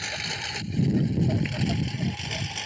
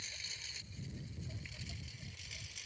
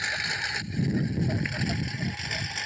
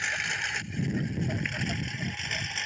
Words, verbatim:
(no speech)